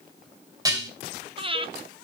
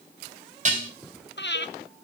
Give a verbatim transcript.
(no speech)